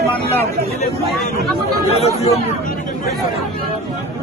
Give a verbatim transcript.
মানলাম।